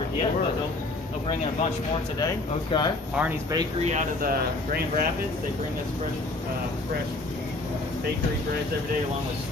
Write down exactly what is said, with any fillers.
Yeah, but they'll, they'll bring in a bunch more today. Okay. Arnie's Bakery out of the Grand Rapids. They bring us fresh, uh, fresh bakery breads every day along with